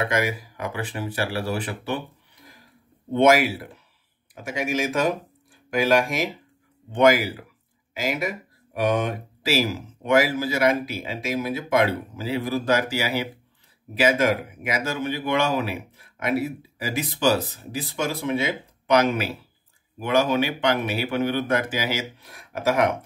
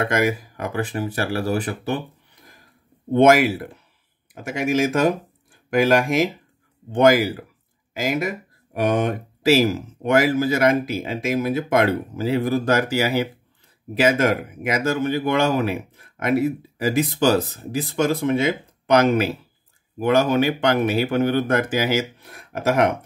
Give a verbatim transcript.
प्रकारे हा प्रश्न विचारला जाऊ शकतो। वाइल्ड, आता काय दिलं इथं, पहिला आहे वाइल्ड अँड टेम। वाइल्ड म्हणजे रानटी आणि टेम म्हणजे पाळीव, म्हणजे विरुद्धार्थी आहेत। गॅदर, गॅदर म्हणजे गोळा होणे, आणि डिस्पर्स, डिस्पर्स म्हणजे पांगणे, गोळा होणे पांगणे, हे पण विरुद्धार्थी आहेत। आता हा